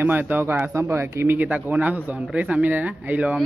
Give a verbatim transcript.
Hemos de todo corazón porque aquí Miki está con una sonrisa, miren, ahí lo